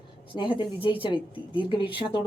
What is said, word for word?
സ്നേഹത്തിൽ വിജയിച്ച വ്യക്തി, ദീർഘവീക്ഷണത്തോട്